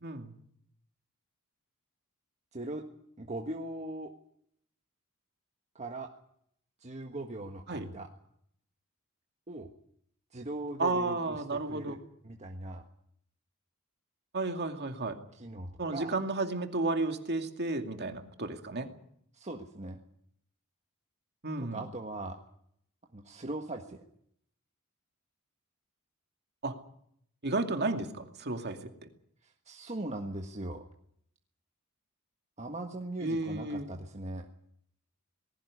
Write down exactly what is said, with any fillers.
うん。ゼロごびょうからじゅうごびょうのはい。間を自動でループああ、してくれなるほど。るみたいなはいはいはいはい。機能とその時間のか始めと終わりを指定してみたいなことですかね？そうですね。うとか、あとん。は、あの、スロー再生。あ、意外とないんですか？スロー再生って。そうなんですよ。Amazon へ Music はなかったでえ。すね。